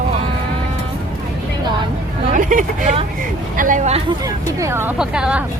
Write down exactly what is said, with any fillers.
นอนนอนอะไรวะคิดไม่ออกพอกะว่า